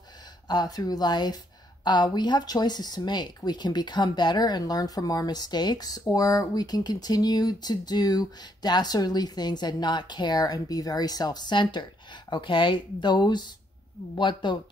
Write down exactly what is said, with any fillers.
uh, through life, uh, we have choices to make. We can become better and learn from our mistakes, or we can continue to do dastardly things and not care and be very self-centered. Okay, those what the